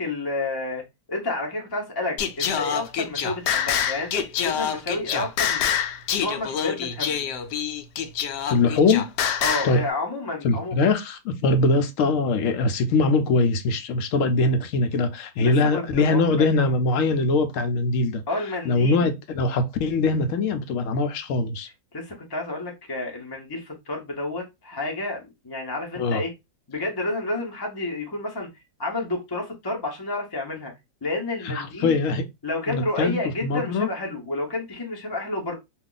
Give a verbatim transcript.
ال انت على كده كنت عايز اسالك Good job, good job, good job, good job. جي دبليو دي جي او بي good job. في اللحوم طيب عموما في الفراخ الضرب ده يا اسطى بس يكون معمول كويس، مش مش طبقه دهنه تخينه كده، هي لها ليها نوع دهنه معين اللي هو بتاع المنديل ده، لو نوع لو حاطين دهنه تانية بتبقى طعمها وحش خالص. لسه كنت عايز اقول لك المنديل في الطرب دوت حاجه يعني عارف انت اه ايه بجد، لازم لازم حد يكون مثلا عمل دكتوراه في الطرب عشان يعرف يعملها، لان المنديل حرفيا لو كان انا رقيق اكلته في جدا مش هيبقى مره حلو، ولو كان تخين مش هيبقى حلو برضه.